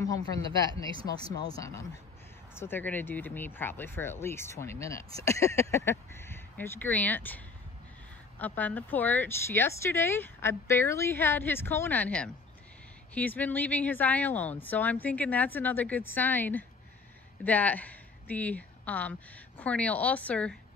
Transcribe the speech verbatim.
come home from the vet and they smell smells on them. That's what they're gonna do to me probably for at least twenty minutes. There's Grant up on the porch. Yesterday, I barely had his cone on him. He's been leaving his eye alone. So I'm thinking that's another good sign that the um, corneal ulcer